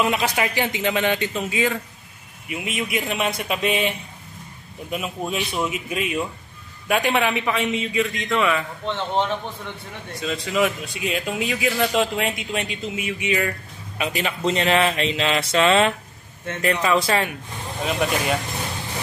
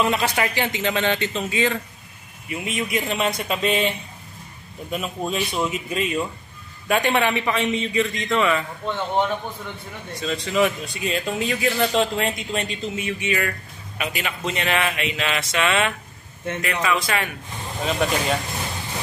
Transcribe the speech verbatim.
Pang naka-start yan, tingnan naman natin tong gear. Yung Mio gear naman sa tabi. Ganda ng kulay, solid gray oh. Dati marami pa kayong Mio gear dito ah. Opo, nakuha na po, sunod-sunod eh. Sunod-sunod. O, sige, itong Mio gear na to, twenty twenty-two Mio gear. Ang tinakbo niya na ay nasa ten thousand. Walang baterya.